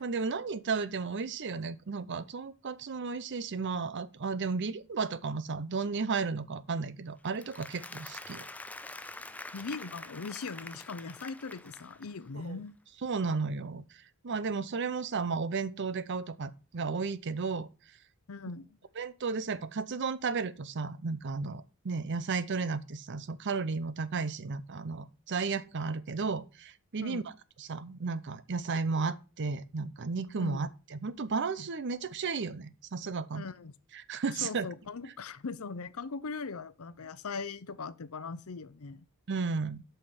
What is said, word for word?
まあでも何食べても美味しいよね。なんか、とんかつも美味しいし、まあ、あと、あ、でもビビンバとかもさ、丼に入るのかわかんないけど、あれとか結構好き。ビビンバも美味しいよね。しかも野菜取れてさ、いいよね。そう、そうなのよ。まあでもそれもさ、まあお弁当で買うとかが多いけど、うん。お弁当でさ、やっぱカツ丼食べるとさ、なんかあの、ね、野菜取れなくてさ、そのカロリーも高いし、なんかあの、罪悪感あるけど、ビビンバうん。だとさ、なんか野菜もあって、なんか肉うん。もあって、ほんとバランスめちゃくちゃいいよね。さすが韓国。うん。そうそう、韓国、そうね、韓国料理はやっぱなんか野菜とかあってバランスいいよね。うん。